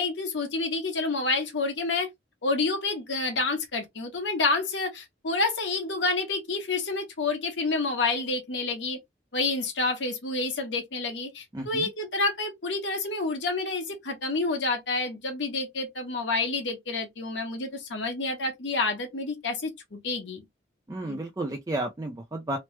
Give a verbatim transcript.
एक दिन सोची भी थी कि चलो मोबाइल छोड़ के मैं ऑडियो पे ग डांस करती हूँ। तो मैं डांस थोड़ा-सा एक दो गाने पे की, फिर से मैं छोड़ के फिर मैं मोबाइल देखने लगी। वही इंस्टा, फ़ेसबुक यही सब देखने लगी। हुँ, तो हुँ। एक तरह का पूरी तरह से मैं ऊर्जा मेरा ऐसे ख़त्म ही हो जाता है। जब भी देखते तब मोबाइल ही देखते रहती हूँ मैं। मुझे तो समझ नहीं आता आखिर ये आदत मेरी कैसे छूटेगी? हुँ, जी। बिल्कुल देखिए आपने बहुत बात